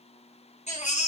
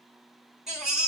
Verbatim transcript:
(no speech)